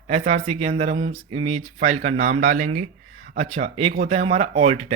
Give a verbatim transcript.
SRC के अंदर हम उस इमेज फाइल का नाम डालेंगे। अच्छा, एक होता है हमारा ऑल्ट टैब।